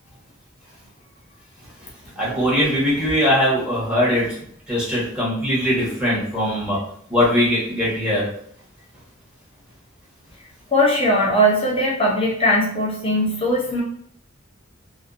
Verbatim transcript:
And Korean B B Q, I have uh, heard it's tasted completely different from uh, what we get, get here. For sure. Also, their public transport seems so smooth.